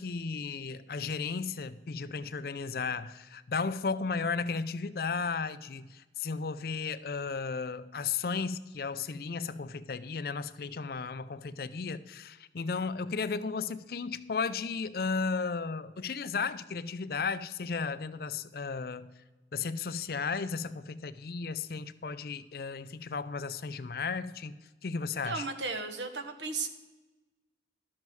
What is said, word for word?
que a gerência pediu para a gente organizar, dar um foco maior na criatividade, desenvolver uh, ações que auxiliem essa confeitaria, né? Nosso cliente é uma, uma confeitaria. Então, eu queria ver com você o que a gente pode uh, utilizar de criatividade, seja dentro das, uh, das redes sociais dessa confeitaria, se a gente pode uh, incentivar algumas ações de marketing. O que, que você acha? Então, Matheus, eu estava pensando